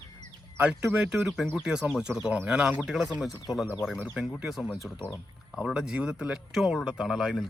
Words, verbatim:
ultimate ഒരു പെൺകുട്ടിയെ സംബന്ധിച്ചിടത്തോളം, ഞാൻ ആൺകുട്ടികളെ സംബന്ധിച്ചിടത്തോളം അല്ല പറയുന്നത്, ഒരു പെൺകുട്ടിയെ സംബന്ധിച്ചിടത്തോളം അവളുടെ ജീവിതത്തിൽ ഏറ്റവും അവളുടെ തണലായി നിൽക്കും